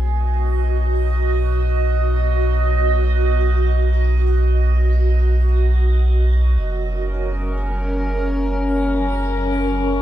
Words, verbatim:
(no speech)